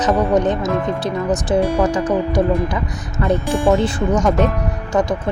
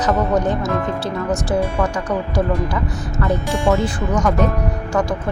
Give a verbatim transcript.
দেখাবো বলে, মানে ফিফটিন আগস্টের পতাকা উত্তোলনটা আর একটু পরই শুরু হবে। ততক্ষণ